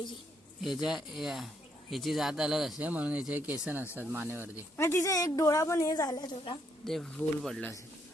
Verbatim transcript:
याच्या याची जात अलग असते म्हणून याचे केस नसतात मानेवरती. तिचा एक डोळा पण हे झाला थोडा, ते फुल पडला असेल.